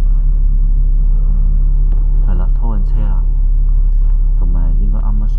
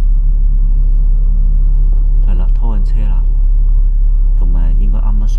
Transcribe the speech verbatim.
係啦，拖緊車啦，咁誒應該啱啱上